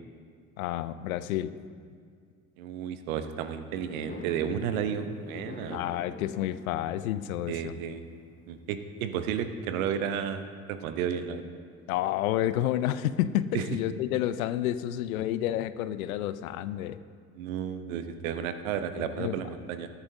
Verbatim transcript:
a Brasil. Uy, socio, está muy inteligente. De una la digo. Buena. Ah, es que es muy fácil, Sí, socio. sí. Es imposible que no lo hubiera respondido bien, ¿no? No, güey, ¿cómo no? Si yo soy de los Andes, socio, yo soy de la cordillera de los Andes. No, socio, usted es una cabra que la pasa por la montaña.